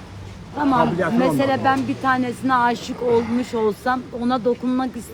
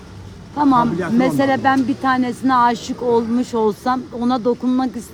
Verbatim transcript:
Tamam. Mesela ben bir tanesine aşık olmuş olsam ona dokunmak istedim.